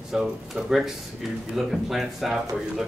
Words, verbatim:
So, so bricks, you, you look at plant sap or you look